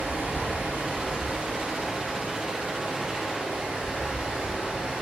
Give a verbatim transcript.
(no speech)